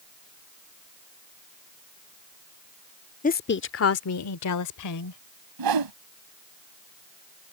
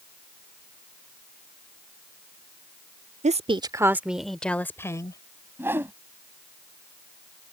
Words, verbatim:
This speech caused me a jealous pang.